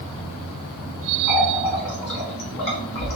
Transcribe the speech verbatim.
(no speech)